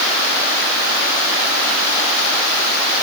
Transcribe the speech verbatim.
(no speech)